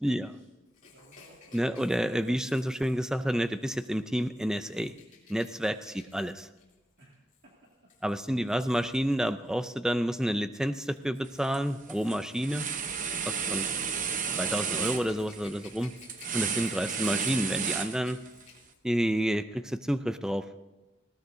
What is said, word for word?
Ja. Ne, oder, äh, wie ich schon so schön gesagt habe, ne, du bist jetzt im Team NSA. Netzwerk sieht alles. Aber es sind diverse Maschinen, da brauchst du dann musst du 'ne Lizenz dafür bezahlen pro Maschine. Kostet dann dreitausend Euro oder so was oder so rum. Und das sind dreizehn Maschinen. Während die anderen, die kriegst du Zugriff drauf.